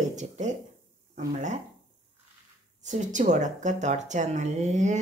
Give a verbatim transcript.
വെച്ചിട്ട് നമ്മൾ സ്വിച്ച് ബോർഡൊക്കെ തുടച്ചാൽ നല്ല